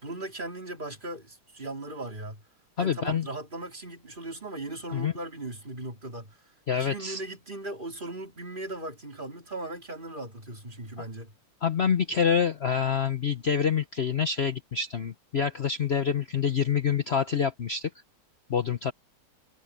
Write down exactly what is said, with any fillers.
Bunun da kendince başka yanları var ya. Hani Abi tamam ben rahatlamak için gitmiş oluyorsun ama yeni Hı hı. sorumluluklar biniyor üstünde bir noktada. Ya İki evet. günlüğüne gittiğinde o sorumluluk binmeye de vaktin kalmıyor. Tamamen kendini rahatlatıyorsun çünkü bence. Abi ben bir kere e, bir devre mülkle şeye gitmiştim. Bir arkadaşım devre mülkünde yirmi gün bir tatil yapmıştık. Bodrum